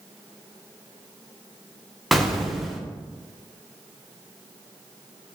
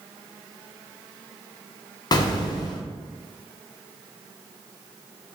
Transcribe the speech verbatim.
(no speech)